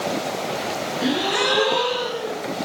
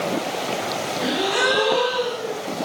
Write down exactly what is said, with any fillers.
(no speech)